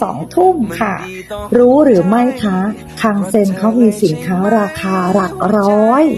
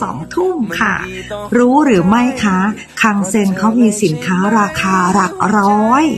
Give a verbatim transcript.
สองทุ่มค่ะรู้หรือไม่คะคังเซ็นเขามีสินค้าราคาหลักร้อย